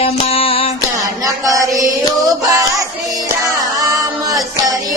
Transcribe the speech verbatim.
માં ધન કરી ઉભા શ્રી રામ.